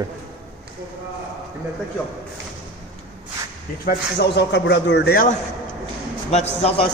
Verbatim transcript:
Primeiro tá aqui, ó. A gente vai precisar usar o carburador dela. Vai precisar usar